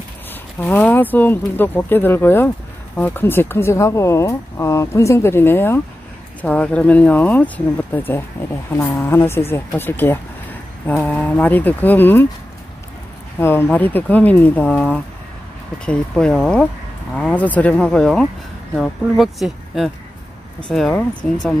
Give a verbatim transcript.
아주 물도 곱게 들고요. 어, 큼직큼직하고 어, 군생들이네요. 자, 그러면요 지금부터 이제 이래 하나 하나씩 이제 보실게요. 아, 마리드 금, 어, 마리드 금입니다. 이렇게 이뻐요. 아주 저렴하고요. 어, 꿀벅지, 예, 보세요. 진짜